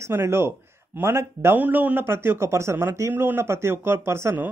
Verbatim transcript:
మనలో మన డౌన్లో ఉన్న ప్రతి ఒక్క పర్సన్ మన టీంలో ఉన్న ప్రతి ఒక్క పర్సన్